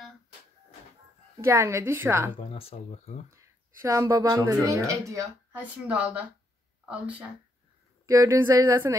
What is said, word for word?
Gelmedi şu an. Bana sal bakalım. Şu an babam da ediyor. Ha şimdi oldu. Oldu şu an. Gördüğünüz üzere zaten